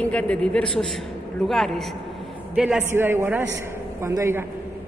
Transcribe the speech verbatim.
vengan de diversos lugares de la ciudad de Huaraz cuando haya